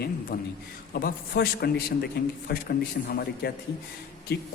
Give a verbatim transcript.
One नहीं। अब आप फर्स्ट कंडीशन देखेंगे। फर्स्ट कंडीशन हमारी क्या थी कि